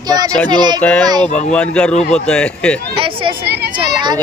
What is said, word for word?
बच्चा जो होता है वो भगवान का रूप होता है। ऐसे ऐसे चला